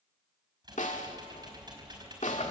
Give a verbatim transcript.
(no speech)